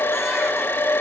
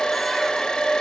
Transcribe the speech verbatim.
(no speech)